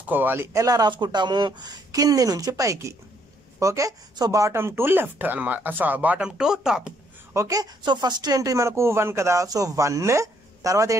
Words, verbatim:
రాసుకోవాలి. ఎలా రాసుకుంటాము? కింది నుంచి పైకి. Okay, so bottom to left అనమాట, so bottom to top. Okay, so first ఏంటి మనకు వన్ కదా, సో వన్ తర్వాత